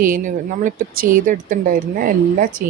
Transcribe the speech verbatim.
ചെയിനുകൾ നമ്മളിപ്പോൾ ചെയ്തെടുത്തിട്ടുണ്ടായിരുന്ന എല്ലാ ചെയിൻ